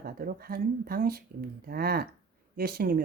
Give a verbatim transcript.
가도록 한 방식입니다. 예수님이